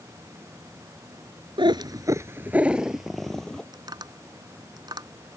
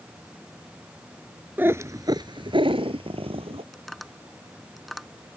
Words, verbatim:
(no speech)